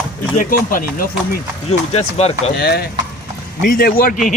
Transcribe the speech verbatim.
It's you, the company, not for me. You just work, huh? Yeah. Me, the working